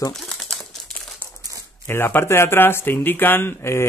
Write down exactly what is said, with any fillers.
En la parte de atrás te indican eh,